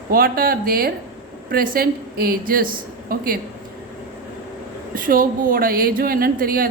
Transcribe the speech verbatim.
What are their present ages? Okay. ஷோபுவோட ஏஜும் என்னன்னு தெரியாது.